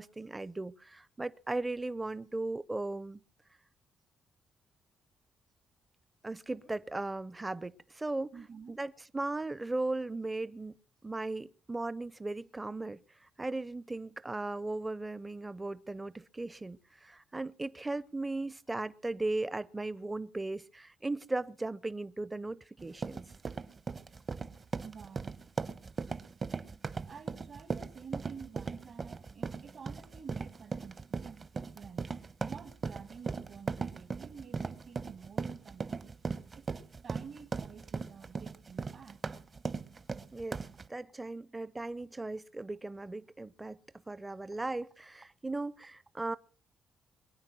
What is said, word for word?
thing I do. But I really want to um, uh, skip that um, habit. So Mhm. that small role made m- my mornings very calmer. I didn't think uh, overwhelming about the notification, and it helped me start the day at my own pace instead of jumping into the notifications. Wow. I tried the same thing once and it, it honestly made such a big difference. Not grabbing the phone immediately made me feel more in control. It's like tiny choice with a big impact. Yes, that chin- uh, tiny choice became a big impact for our life. You know, uh,